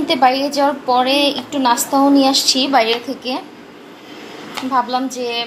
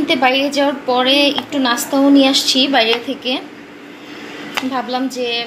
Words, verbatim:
বাইরে যাওয়ার পরে একটু নাস্তাও নিয়ে আসছি বাইরে থেকে। ভাবলাম যে